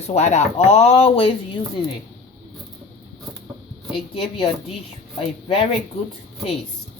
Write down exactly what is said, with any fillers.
That's why I always using it. It gives you a dish a very good taste.